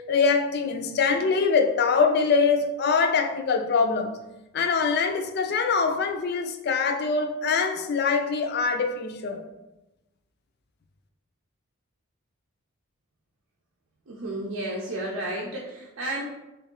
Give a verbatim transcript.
reacting instantly without delays or technical problems. And online discussion often feels scheduled and slightly artificial. Mhm, yes, you're right. And